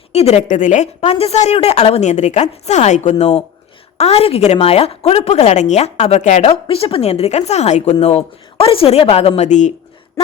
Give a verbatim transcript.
ഇത് രക്തത്തിലെ പഞ്ചസാരയുടെ അളവ് നിയന്ത്രിക്കാൻ സഹായിക്കുന്നു. ആരോഗ്യകരമായ കൊഴുപ്പുകളടങ്ങിയ അവക്കാഡോ വിശപ്പ് നിയന്ത്രിക്കാൻ സഹായിക്കുന്നു. ഒരു ചെറിയ ഭാഗം മതി.